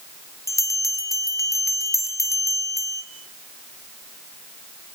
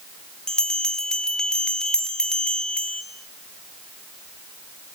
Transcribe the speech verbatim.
(no speech)